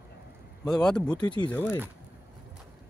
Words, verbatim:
मतलब अद्भुत ही चीज़ है भाई।